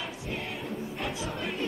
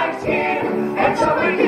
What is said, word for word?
And so we